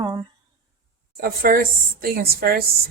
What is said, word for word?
So first things first,